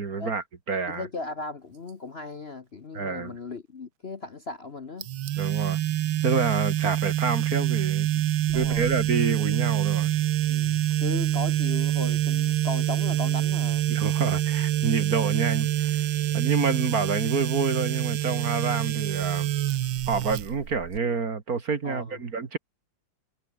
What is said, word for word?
với bạn bè. Thực ra chơi a ram cũng cũng hay nha, kiểu như là Ờ. mình luyện được cái phản xạ của mình á. Đúng rồi, tức là chả phải farm phiếc gì, cứ Đúng thế rồi. là đi với nhau thôi. Ừm, cứ có chiêu hồi sinh còn sống là còn đánh mà. Đúng rồi, nhịp độ nhanh. À, nhưng mà bảo đánh vui vui thôi, nhưng mà trong a ram thì, ờ, họ vẫn, kiểu như, toxic nha, Ờ. vẫn vẫn chưa